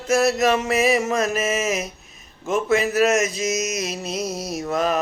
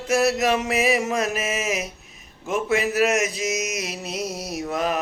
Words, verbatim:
ગમે મને ગોપેન્દ્રજીની વાત.